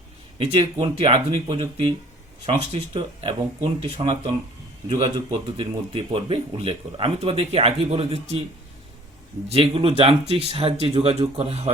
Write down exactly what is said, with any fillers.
নিচের কোনটি আধুনিক প্রযুক্তি সংশ্লিষ্ট এবং কোনটি সনাতন যোগাযোগ পদ্ধতির মধ্যে পড়বে উল্লেখ করো। আমি তোমাদেরকে আগেই বলে দিচ্ছি, যেগুলো যান্ত্রিক সাহায্যে যোগাযোগ করা হয়